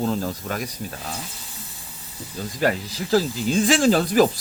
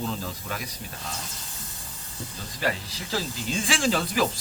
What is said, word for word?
보는 연습을 하겠습니다. 연습이 아니지 실전 인생은 연습이 없어.